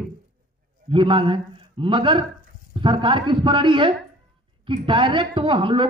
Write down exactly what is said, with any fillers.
ये मांग है, मगर सरकार किस पर अड़ी है कि डायरेक्ट वो हम लोग